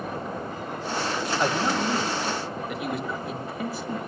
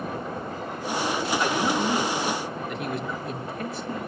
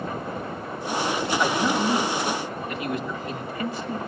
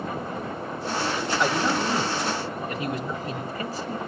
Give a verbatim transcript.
I do not mean that he was not intensely